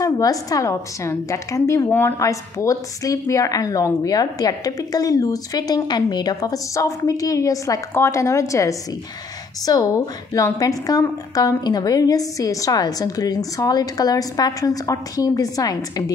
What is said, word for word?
are versatile options that can be worn as both sleepwear and longwear. They are typically loose-fitting and made up of soft materials like cotton or a jersey. So, long pants come, come in a various styles, including solid colors, patterns, or theme designs, and